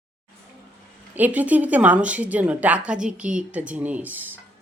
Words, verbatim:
এই পৃথিবীতে মানুষের জন্য টাকা যে কী একটা জিনিস।